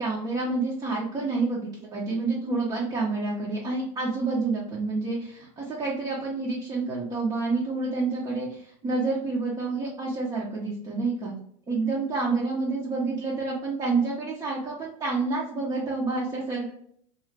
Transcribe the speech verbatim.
कॅमेरामध्ये सारखं नाही बघितलं पाहिजे. म्हणजे थोडंफार कॅमेराकडे आणि आजूबाजूला पण म्हणजे असं काहीतरी आपण निरीक्षण करत आहोत बा आणि थोडं त्यांच्याकडे नजर फिरवत आहोत, हे अशासारखं दिसतं नाही का? एकदम कॅमेरामध्येच बघितलं तर आपण त्यांच्याकडे सारखं आपण त्यांनाच बघत आहोत बा अशासारखं